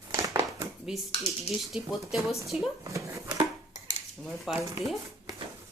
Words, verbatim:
বৃষ্টি বৃষ্টি পড়তে বসছিল, আমার পাশ দিয়ে